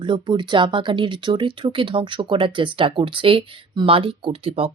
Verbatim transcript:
বল্লভপুর চা বাগানের চরিত্রকে ধ্বংস করার চেষ্টা করছে মালিক কর্তৃপক্ষ।